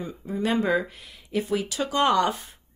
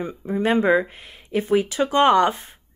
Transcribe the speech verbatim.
Remember, if we took off